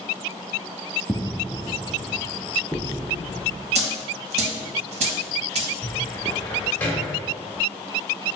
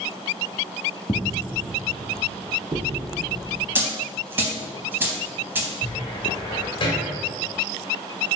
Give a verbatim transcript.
(no speech)